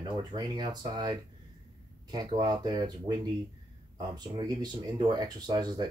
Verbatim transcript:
I know it's raining outside, can't go out there, it's windy, um, so I'm going to give you some indoor exercises that